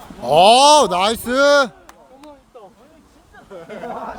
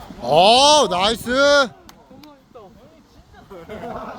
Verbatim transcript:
어 나이스.